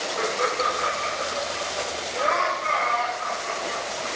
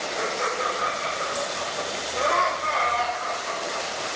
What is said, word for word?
(no speech)